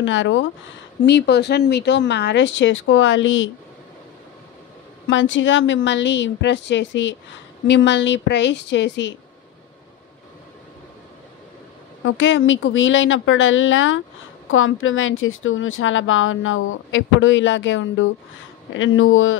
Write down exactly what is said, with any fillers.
ఉన్నారో మీ పర్సన్ మీతో మ్యారేజ్ చేసుకోవాలి, మంచిగా మిమ్మల్ని ఇంప్రెస్ చేసి మిమ్మల్ని ప్రైజ్ చేసి, ఓకే, మీకు వీలైనప్పుడల్లా కాంప్లిమెంట్స్ ఇస్తూ నువ్వు చాలా బాగున్నావు, ఎప్పుడు ఇలాగే ఉండు, నువ్వు